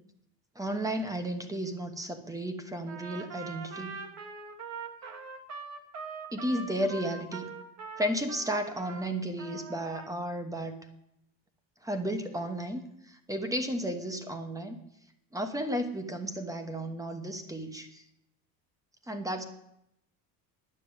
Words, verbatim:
Online identity is not separate from real identity, it is their reality. Friendships start online, careers by, are but are built online, reputations exist online. Offline life becomes the background, not the stage. And that's